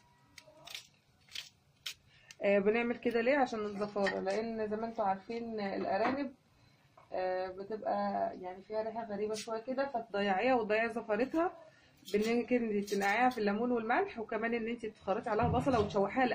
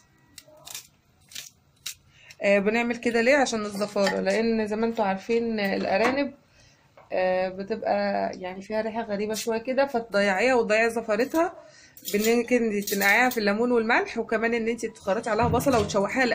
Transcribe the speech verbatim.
آه بنعمل كده ليه؟ عشان الزفارة، لان زي ما انتوا عارفين الارانب آه بتبقى يعني فيها ريحة غريبة شوية كده، فتضيعيها وتضيعي زفارتها بان انت تنقعيها في الليمون والملح، وكمان ان انت تخرطي عليها بصلة وتشوحيها